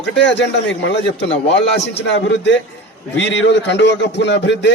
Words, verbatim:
ఒకటే అజెండా మీకు మళ్ళీ చెప్తున్నా, వాళ్ళు ఆశించిన అభివృద్ధి, వీరు ఈరోజు కండువ కప్పుకున్న అభివృద్ధి.